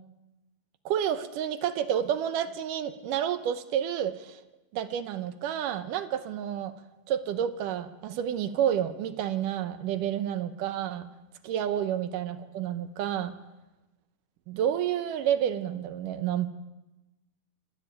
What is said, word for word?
声を普通にかけてお友達になろうとしてるだけなのか、なんかそのちょっとどっか遊びに行こうよみたいなレベルなのか、付き合おうよみたいなことなのか、どういうレベルなんだろうね。ナン